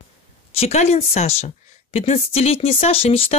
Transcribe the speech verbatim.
Чекалин Саша. пятнадцатилетний Саша мечтал